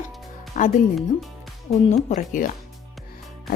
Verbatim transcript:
അതിൽ നിന്നും ഒന്ന് കുറയ്ക്കുക.